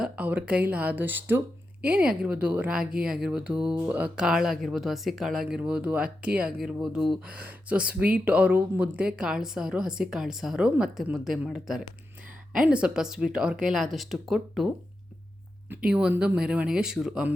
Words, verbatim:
ಅವ್ರ ಕೈಲಾದಷ್ಟು ಏನೇ ಆಗಿರ್ಬೋದು, ರಾಗಿ ಆಗಿರ್ಬೋದು, ಕಾಳಾಗಿರ್ಬೋದು, ಹಸಿ ಕಾಳಾಗಿರ್ಬೋದು, ಅಕ್ಕಿ ಆಗಿರ್ಬೋದು. ಸೊ ಸ್ವೀಟ್ ಅವರು ಮುದ್ದೆ, ಕಾಳು ಸಾರು, ಹಸಿ ಕಾಳು ಸಾರು ಮತ್ತು ಮುದ್ದೆ ಮಾಡ್ತಾರೆ. ಆ್ಯಂಡ್ ಸ್ವಲ್ಪ ಸ್ವೀಟ್ ಅವ್ರ ಕೈಲಾದಷ್ಟು ಕೊಟ್ಟು ಈ ಒಂದು ಮೆರವಣಿಗೆ ಶುರು